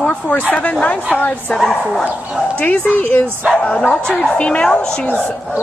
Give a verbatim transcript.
four four seven, nine five seven four. Daisy is an altered female. She's